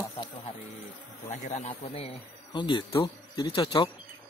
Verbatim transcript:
satu hari kelahiran aku nih. Oh gitu, jadi cocok.